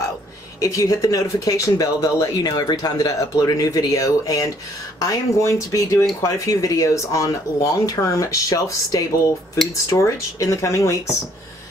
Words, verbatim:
If you hit the notification bell, they'll let you know every time that I upload a new video, and I am going to be doing quite a few videos on long-term shelf-stable food storage in the coming weeks.